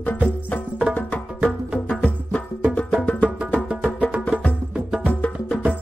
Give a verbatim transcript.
(no speech)